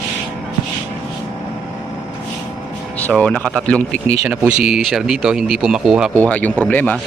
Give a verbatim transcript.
So nakatatlong technician na po si sir dito, hindi po makuha-kuha yung problema.